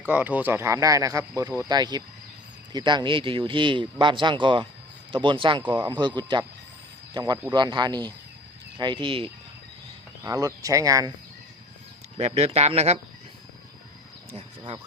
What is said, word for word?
ก็โทรสอบถามได้นะครับเบอร์โทรใต้คลิปที่ตั้งนี้จะอยู่ที่บ้านสร้างกอตำบลสร้างกออำเภอกุดจับจังหวัดอุดรธานีใครที่หารถใช้งานแบบเดินตามนะครับเนี่ยสภาพ